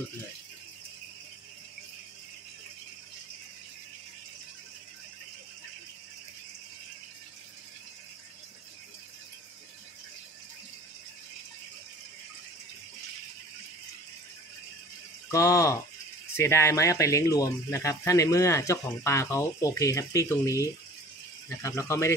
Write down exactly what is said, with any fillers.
ก็เสียดายไหมเอาไปเลี้ยงรวมนะครับถ้าในเมื่อเจ้าของปลาเขาโอเคแฮปปี้ตรงนี้นะครับแล้วก็ไม่ได้